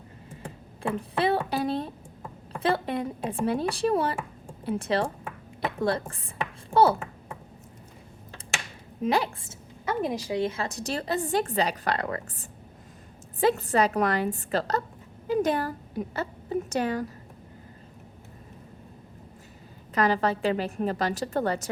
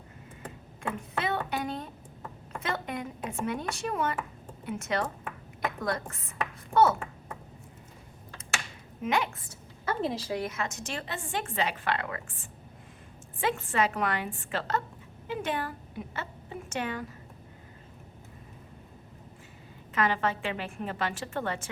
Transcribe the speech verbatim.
Then fill any, fill in as many as you want until it looks full. Next, I'm going to show you how to do a zigzag fireworks. Zigzag lines go up and down and up and down, kind of like they're making a bunch of the letters.